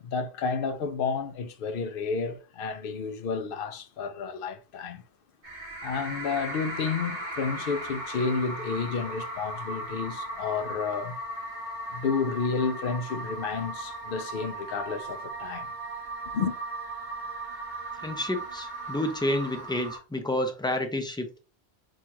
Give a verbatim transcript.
That kind of a bond, it's very rare and usual lasts for a lifetime. And uh, do you think friendships should change with age and responsibilities, or uh, do real friendship remains the same regardless of the time? Friendships do change with age because priorities shift.